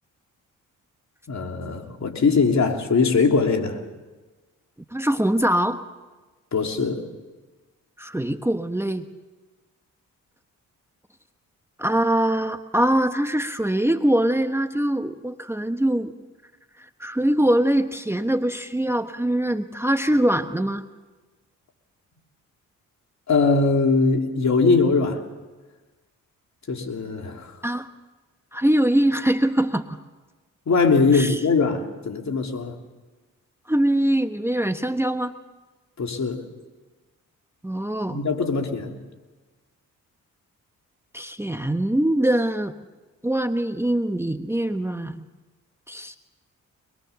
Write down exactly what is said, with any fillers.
呃，我提醒一下，属于水果类的，它是红枣，不是，水果类。啊啊，它是水果类，那就我可能就水果类甜的不需要烹饪，它是软的吗？嗯，有硬有软，就是啊，很有硬，还有外面硬里面软，只能这么说，外面硬里面软，香蕉吗？不是，香蕉哦，不怎么甜，甜的，外面硬里面软，